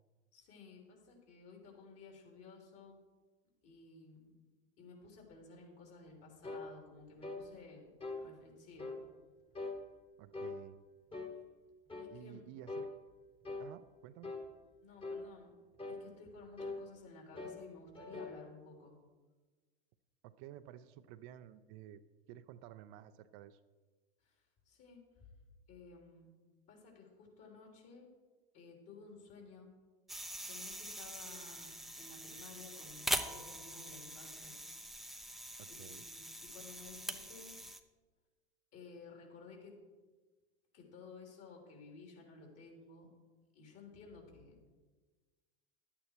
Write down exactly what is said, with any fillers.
Sí, pasa que hoy tocó un día lluvioso y, y me puse a pensar en cosas del pasado, como que me puse reflexiva. Ok. Es Y, y que, hacer... Ajá, cuéntame. no, perdón, es que estoy con muchas cosas en la cabeza y me gustaría hablar un poco. Ok, me parece súper bien. Eh, ¿quieres contarme más acerca de eso? Sí, em, pasa que justo anoche eh, tuve un sueño, soñé que estaba en la primaria con mis mejores amigos de la infancia Ok, y, y cuando me desperté eh, recordé que, que todo eso que viví ya no lo tengo y yo entiendo que,